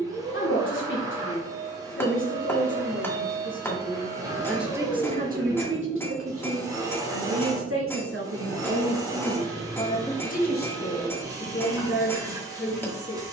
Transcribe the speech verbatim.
I want to speak to you." So Mister Thornton went into the study, and Dixon had to retreat into the kitchen and reinstate himself in his old position by a prodigious fall, which ended very tragically in sick